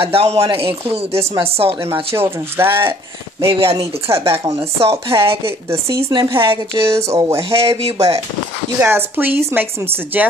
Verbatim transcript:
I don't want to include this much salt in my children's diet. Maybe I need to cut back on the salt packet, the seasoning packages, or what have you. But you guys, please make some suggestions.